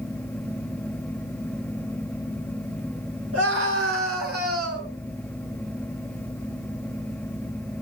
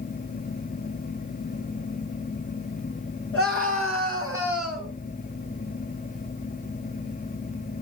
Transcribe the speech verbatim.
(no speech)